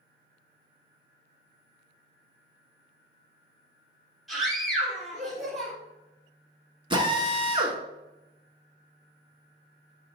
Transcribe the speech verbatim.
(no speech)